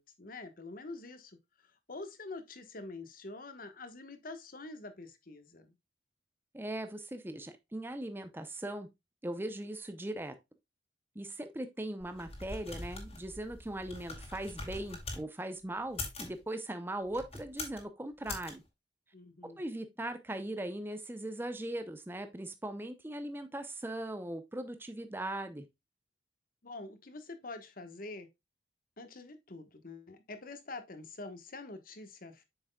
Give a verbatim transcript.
né, pelo menos isso. Ou se a notícia menciona as limitações da pesquisa. É, você veja, em alimentação, eu vejo isso direto. E sempre tem uma matéria, né, dizendo que um alimento faz bem ou faz mal, e depois sai uma outra dizendo o contrário. Como Uhum. evitar cair aí nesses exageros, né, principalmente em alimentação ou produtividade? Bom, o que você pode fazer, antes de tudo, né, é prestar atenção se a notícia